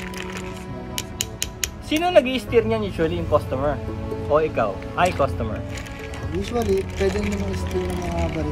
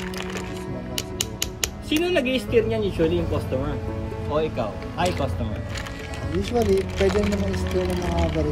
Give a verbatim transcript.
Sino nag-i-steer niyan usually? Yung customer? O ikaw? Ay, customer. Usually, pwede naman i-steer ng mga